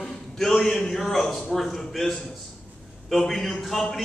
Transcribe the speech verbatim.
billion euros worth of business. There'll be new companies.